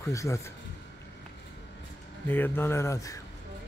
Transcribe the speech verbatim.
izgled. Nijedna ne radi.